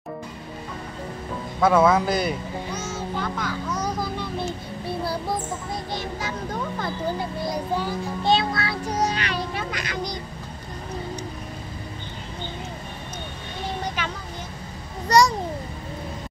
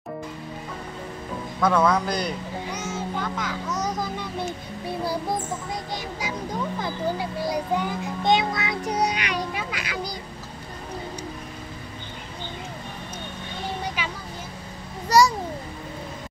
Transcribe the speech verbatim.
Bắt đầu ăn đi. Ba bà ơi, hôm nay mình mình mới mua một cây kem tăm đút vào túi này mình lấy ra. Kem ngon chưa này? Các bạn ăn đi. Mình mới cắm vào miếng. Dừng.